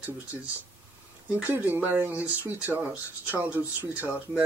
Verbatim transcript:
activities, including marrying his sweetheart, his childhood sweetheart, Mary.